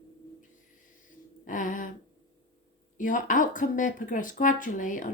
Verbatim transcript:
Uh, your outcome may progress gradually or